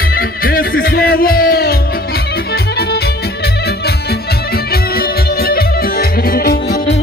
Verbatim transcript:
Esse solo!